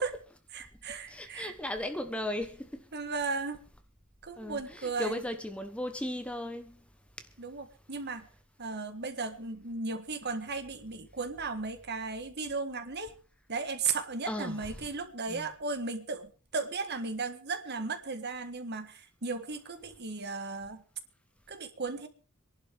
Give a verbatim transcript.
Ngã rẽ cuộc đời. Vâng. Cũng ừ. buồn cười. Kiểu bây giờ chỉ muốn vô tri thôi. Đúng rồi. Nhưng mà uh, bây giờ nhiều khi còn hay bị bị cuốn vào mấy cái video ngắn ấy. Đấy, em sợ nhất ờ. là mấy cái lúc đấy á, ôi mình tự tự biết là mình đang rất là mất thời gian, nhưng mà nhiều khi cứ bị uh, cứ bị cuốn thế.